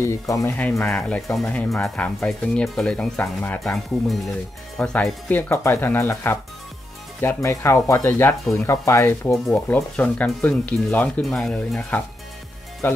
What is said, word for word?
ก็ไม่ให้มาอะไรก็ไม่ให้มาถามไปก็เงียบก็เลยต้องสั่งมาตามคู่มือเลยพอใส่เปี้ยงเข้าไปเท่านั้นแหละครับยัดไม่เข้าพอจะยัดฝืนเข้าไปพอบวกลบชนกันปึ้งกลิ่นร้อนขึ้นมาเลยนะครับ